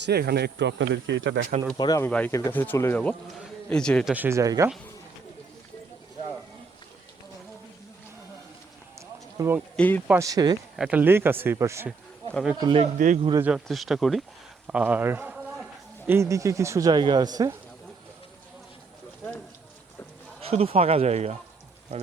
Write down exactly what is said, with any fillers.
এখানে একটু আপনাদেরকে এটা দেখানোর পরে আমি বাইকের কাছে চলে যাব। এই যে এটা সেই জায়গা, এবং এই পাশে একটা লেক আছে এই পাশে। আমি একটু লেক দিয়েই ঘুরে যাওয়ার চেষ্টা করি। আর এই দিকে কিছু জায়গা আছে শুধু ফাঁকা জায়গা।